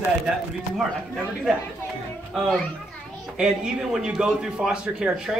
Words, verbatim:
That, that would be too hard. I could never do that. Um, and even when you go through foster care training,